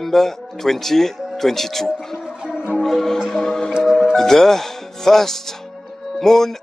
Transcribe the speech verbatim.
twenty twenty-two. The first moon